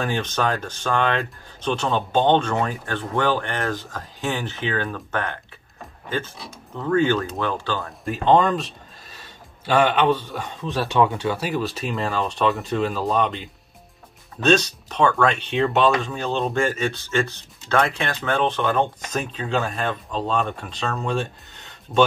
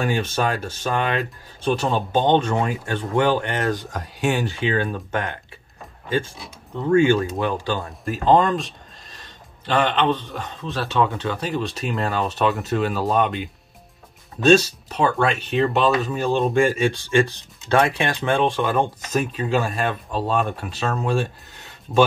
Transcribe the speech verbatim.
plenty of side to side. So it's on a ball joint as well as a hinge here in the back. It's really well done. The arms, uh, I was, who was I talking to? I think it was T-Man I was talking to in the lobby. This part right here bothers me a little bit. It's, it's die cast metal, so I don't think you're going to have a lot of concern with it.